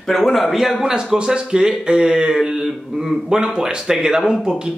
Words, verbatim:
Pero bueno, había algunas cosas que, eh, bueno, pues te quedaba un poquito